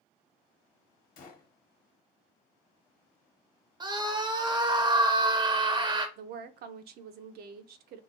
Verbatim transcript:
The work on which he was engaged could